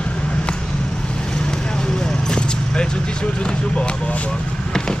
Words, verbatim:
哎，春节收，春节收无啊，无啊，无啊。